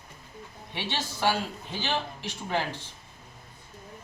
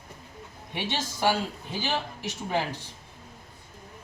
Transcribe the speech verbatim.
हे जे सन हे जे students